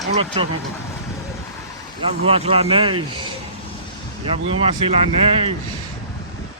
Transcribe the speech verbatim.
On l'autre choc encore. Il y a droite la neige. Il y a ramassé la neige.